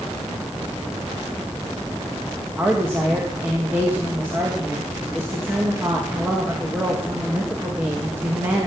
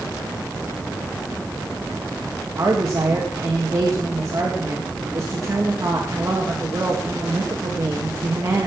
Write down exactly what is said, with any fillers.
Our desire in engaging in this argument is to turn the thought and love of the world from a mythical being to humanity.